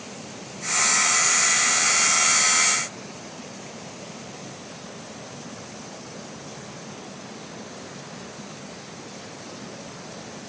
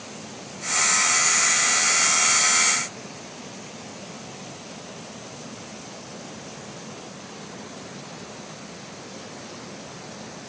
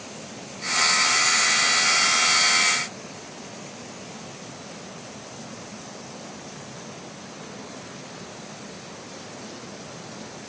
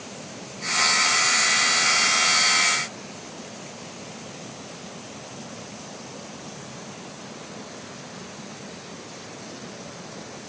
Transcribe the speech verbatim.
(no speech)